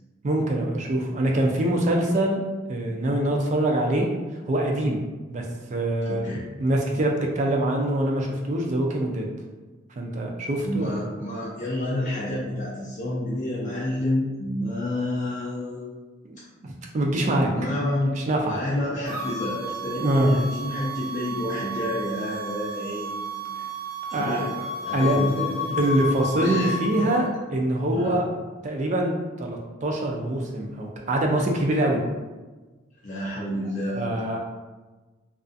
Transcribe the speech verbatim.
ممكن ابقى اشوف. انا كان في مسلسل آه، ناوي ان انا اتفرج عليه. هو قديم بس آه، اوكي. ناس كتيرة بتتكلم عنه وانا ما شفتوش، ذا ووكينج ديد. فانت شفته؟ ما ما يلا انا الحاجات بتاعت الزومبي دي يا معلم، ما ما بتجيش معاك، ما مش نافعة. معاي، ما محفزة، عرفتني اه. يعني. شنو حتجيب لي واحد جاري الان ولا انا ايه كده آه، انا ال- يعني. اللي فاصلني فيها ان هو آه. تقريبا تلتاشر موسم او ك- عدد مواسم كبير قوي. لا حول الله.